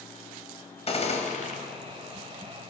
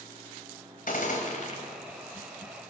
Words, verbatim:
(no speech)